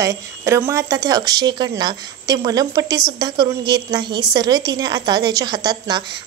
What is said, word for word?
रमा आता त्या अक्षयकडनं ते मलमपट्टीसुद्धा करून घेत नाही. सरळ तिने आता त्याच्या हातातना